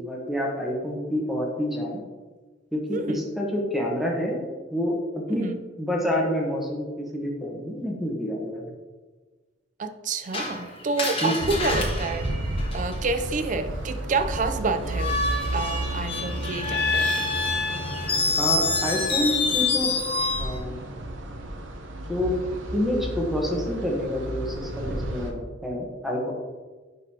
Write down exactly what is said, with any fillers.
बाकी आप आईफ़ोन की और भी जाएँ, क्योंकि हुँ। इसका जो कैमरा है, वो हुँ, अभी हुँ। बाज़ार में मौजूद किसी भी फ़ोन में नहीं दिया गया है। अच्छा, तो आपको क्या हुँ। लगता है अ, कैसी है कि क्या ख़ास बात है अ, आईफ़ोन के कैमरे में? अ, आईफ़ोन के जो अ, जो इमेज को प्रोसेसिंग करने का जो सिस्टम इसमें है आईफ़ोन